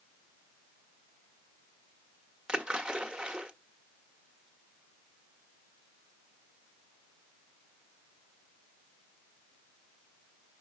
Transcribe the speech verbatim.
(no speech)